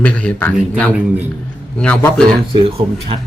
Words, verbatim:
ไม่เคยเห็นป่านนี้เงาเงาวับเลยหนังสือคมชัด